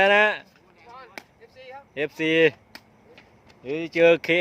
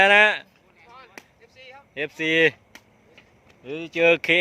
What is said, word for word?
นะ เอฟ ซี หรือเจอเค